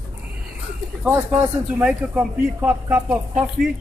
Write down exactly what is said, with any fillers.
First person to make a complete cup, cup of coffee